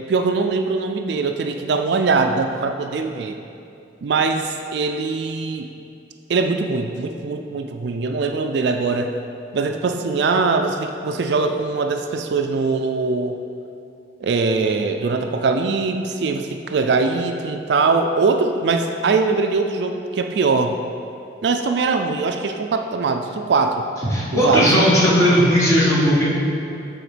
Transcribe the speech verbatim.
Pior que eu não lembro o nome dele, eu teria que dar uma olhada para poder ver. Mas ele. Ele é muito ruim, muito, muito, muito ruim. Eu não lembro o nome dele agora. Mas é tipo assim, ah, você, você joga com uma dessas pessoas no. no é, durante o apocalipse, aí você tem que pegar item e tal. Outro, mas aí eu lembrei de outro jogo que é pior. Não, esse também era ruim, eu acho que eles estão patamados, estão quatro. Quantos jogos da Player do Luís já jogou?